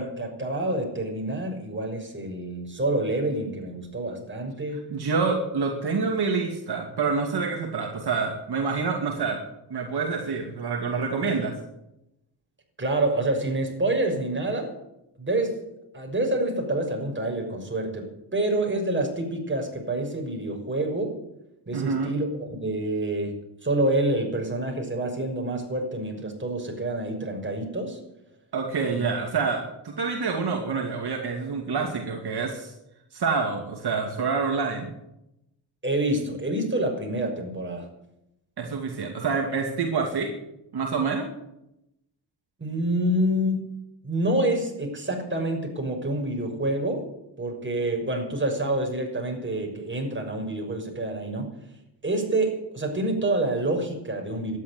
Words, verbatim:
que acabado de terminar, igual es el Solo Leveling, que me gustó bastante. Yo lo tengo en mi lista, pero no sé de qué se trata. O sea, me imagino, no sé, ¿me puedes decir? ¿Lo, lo recomiendas? Claro, o sea, sin spoilers ni nada, debes, debes haber visto tal vez algún trailer con suerte, pero es de las típicas que parece videojuego, de ese uh-huh. estilo, donde solo él, el personaje, se va haciendo más fuerte mientras todos se quedan ahí trancaditos. Ok, ya, yeah. O sea, tú te viste uno, bueno, ya voy a que es un clásico, que es S A O, o sea, Sword Art Online. He visto, he visto la primera temporada. Es suficiente, o sea, es tipo así, más o menos. Mm, no es exactamente como que un videojuego, porque, bueno, tú sabes, S A O es directamente que entran a un videojuego y se quedan ahí, ¿no? Este, o sea, tiene toda la lógica de un videojuego.